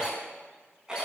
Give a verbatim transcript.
(no speech)